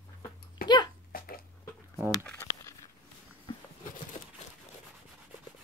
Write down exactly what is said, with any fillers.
Yeah. Hold.